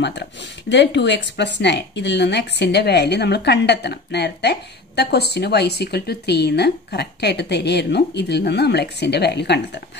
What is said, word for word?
മാത്രം. ഇതിൽ to X plus nine ഇതിൽ നിന്ന് എക്സിന്റെ വാല്യൂ നമ്മൾ കണ്ടെത്തണം. നേരത്തെ question y equal to three എന്ന് കറക്റ്റ് ആയിട്ട് തരുമായിരുന്നു. ഇതിൽ നിന്ന് നമ്മൾ എക്സിന്റെ വാല്യൂ കണ്ടെത്തണം.